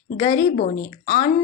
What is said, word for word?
ગરીબોને અન્ન